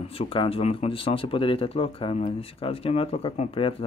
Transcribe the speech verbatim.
Se o carro não tiver muita condição, você poderia até trocar, mas nesse caso aqui é melhor trocar completo.